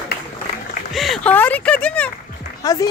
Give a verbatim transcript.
Harika değil mi? Hazine.